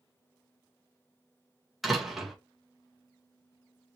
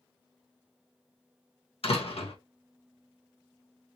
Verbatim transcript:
(no speech)